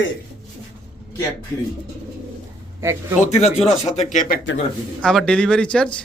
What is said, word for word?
Cap free, প্রতিটা জোড়ার সাথে ক্যাপ একটা করে ফ্রি। আবার ডেলিভারি চার্জ